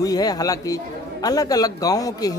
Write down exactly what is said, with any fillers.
हुई है। हालांकि अलग अलग गांवों के